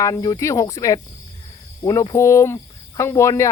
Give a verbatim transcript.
อยู่ที่หกสิบเอ็ดอุณหภูมิข้างบนเนี่ย